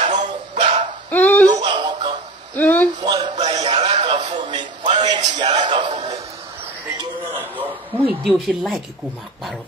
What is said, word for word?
Àwọn gbà lọ́wọ́ àwọn kan. Wọ́n gba yàrá kan fún mi. Wọ́n rẹ̀ntì yàrá kan fún mi. Ẹjọ́ náà lọ. Mú ìdí o ṣe láìkí kó máa parọ́.